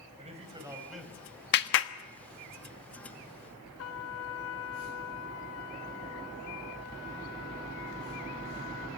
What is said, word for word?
En ik iets er nou bent.